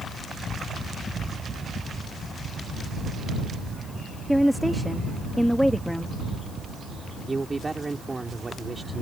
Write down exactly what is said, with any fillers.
Here in the station, in the waiting room. You will be better informed of what you wish to know.